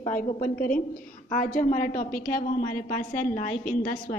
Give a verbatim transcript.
Five open करें। आज जो हमारा टॉपिक है वो हमारे पास है लाइफ इन द सॉइल।